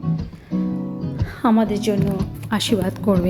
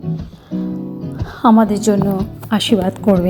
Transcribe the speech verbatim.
আমাদের জন্য আশীর্বাদ করবেন।